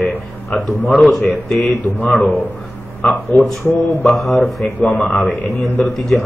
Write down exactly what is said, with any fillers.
આ ધુમાડો છે તે ધુમાડો આ ઓછો બહાર ફેંકવામાં આવે, એની અંદરથી જે